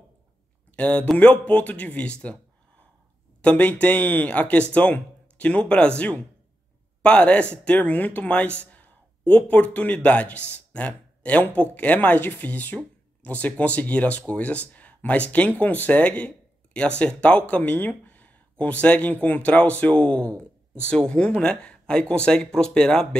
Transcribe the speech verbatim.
é, do meu ponto de vista, também tem a questão que no Brasil parece ter muito mais oportunidades, né? É, um pouco, é mais difícil você conseguir as coisas, mas quem consegue acertar o caminho, consegue encontrar o seu, o seu rumo, né? Aí consegue prosperar bem.